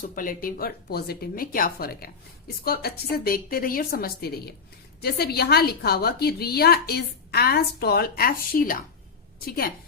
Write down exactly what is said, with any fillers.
Superlative और positive में क्या फर्क है, इसको अच्छे से देखते रहिए और समझते रहिए। जैसे यहाँ लिखा हुआ कि रिया is as tall as Sheila, ठीक है,